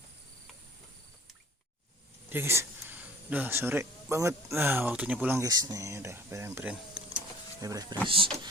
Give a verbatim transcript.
Ya guys, udah sore banget. Nah waktunya pulang guys. Nih udah beres-beres, udah beres-beres.